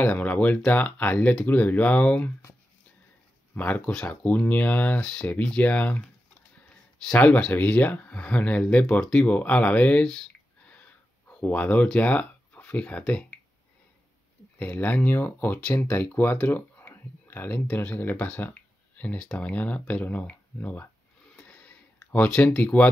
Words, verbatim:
Damos la vuelta. Athletic Club de Bilbao. Marcos Acuña. Sevilla. Salva Sevilla. En el Deportivo Alavés. Jugador ya, fíjate, del año ochenta y cuatro. La lente no sé qué le pasa en esta mañana, pero no, no va. ochenta y cuatro.